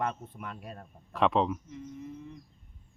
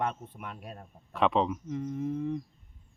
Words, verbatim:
ปลากุสมานแค่นั้นครับครับผม